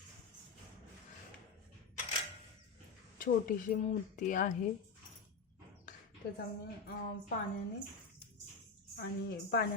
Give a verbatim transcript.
छोटीशी मूर्ती आहे, त्याचा मी पाण्याने आणि पाण्या